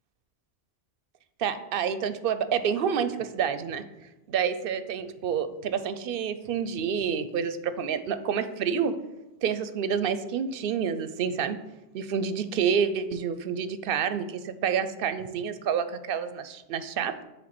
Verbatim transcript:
Tá, ah, então, tipo, é é bem romântico a cidade, né. Daí você tem, tipo, tem bastante fondue, coisas pra comer. Na como é frio, tem essas comidas mais quentinhas, assim, sabe. De fondue de queijo, fondue de carne, que aí você pega as carnezinhas, coloca aquelas na ch na chapa